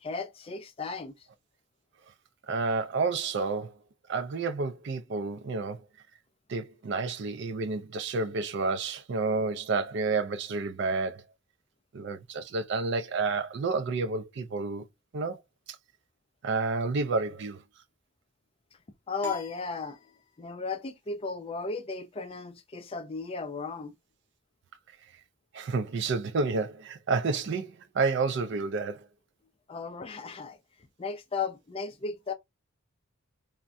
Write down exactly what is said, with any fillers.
Cat six times. Uh, also, agreeable people, you know, tip nicely even if the service was, you know, it's not, yeah, but it's really bad. Like, just let unlike uh, low agreeable people, you know, uh, leave a review. Oh yeah. Neurotic people worry they pronounce quesadilla wrong. Quesadilla. Honestly, I also feel that. All right. Next up, next big topic.